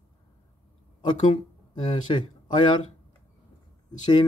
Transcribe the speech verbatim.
akım e, şey ayar şeyini